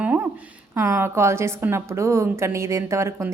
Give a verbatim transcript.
call చేసుకున్నప్పుడు ఇంకా నీది ఎంతవరకు ఉంది